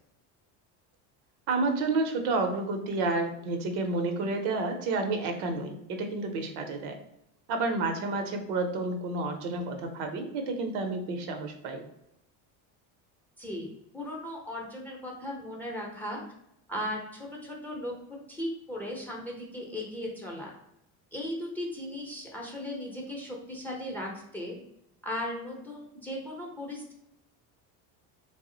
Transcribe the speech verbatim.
আমার জন্য ছোট অগ্রগতি আর নিজেকে মনে করে দেওয়া যে আমি একা নই, এটা কিন্তু বেশ কাজে দেয়। আবার মাঝে, মাঝে পুরাতন কোনো অর্জনের কথা ভাবি, এতে কিন্তু আমি বেশ সাহস পাই। জি, পুরনো অর্জনের কথা মনে রাখা আর ছোট, ছোট লক্ষ্য ঠিক করে সামনের দিকে এগিয়ে চলা। এই দুটি জিনিস আসলে নিজেকে শক্তিশালী রাখতে আর নতুন যেকোনো পরিস্থিতি